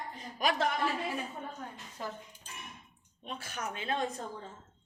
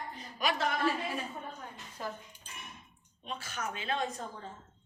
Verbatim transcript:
আমার দাঁড়া সর আমার খাবে না ওই সব ওরা